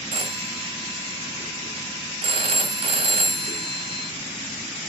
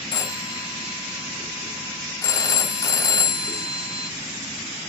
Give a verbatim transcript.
(no speech)